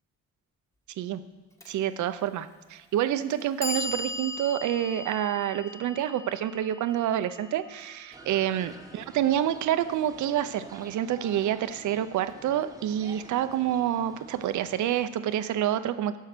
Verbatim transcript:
Sí, sí, de todas formas. Igual yo siento que es un camino súper distinto eh, a lo que tú planteas. Pues, por ejemplo, yo cuando adolescente em, no tenía muy claro como qué iba a hacer. Como que siento que llegué a tercero, cuarto y estaba como, pucha, podría hacer esto, podría hacer lo otro. Como